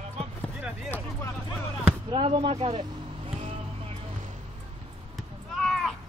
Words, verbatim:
Bravo Macare!